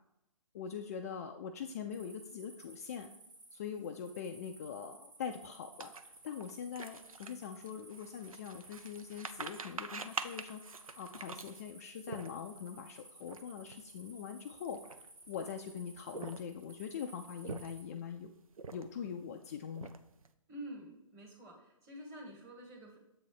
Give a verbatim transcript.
我就觉得我之前没有一个自己的主线，所以我就被那个带着跑了。但我现在我是想说，如果像你这样的分析优先级，我可能就跟他说一声啊，不好意思，我现在有事在忙，我可能把手头重要的事情弄完之后，我再去跟你讨论这个。我觉得这个方法应该也蛮有有助于我集中的。嗯，没错。其实像你说的这个分